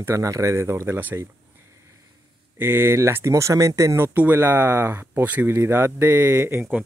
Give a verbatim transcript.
entran alrededor de la ceiba. Eh, lastimosamente no tuve la posibilidad de encontrar